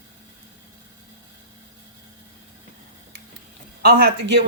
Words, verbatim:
I'll have to get